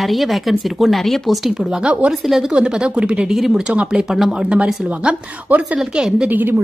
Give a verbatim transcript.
நிறைய வேகன்சி இருக்கும், நிறைய போஸ்டிங் போடுவாங்க. ஒரு சிலருக்கு வந்து பார்த்தா குறிப்பிட்ட டிகிரி முடிச்சவங்க அப்ளை பண்ணணும் அந்த மாதிரி சொல்லுவாங்க. ஒரு சிலருக்கு எந்த டிகிரி